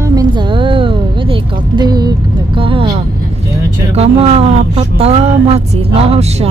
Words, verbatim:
mình giờ cái gì có được được có có mà bắt tao mà chỉ lo sợ